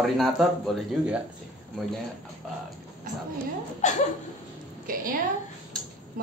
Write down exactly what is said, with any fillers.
Koordinator boleh juga sih, maunya apa gitu. Oh, ya. Kayaknya